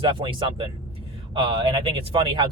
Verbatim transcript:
definitely something. Uh, and I think it's funny how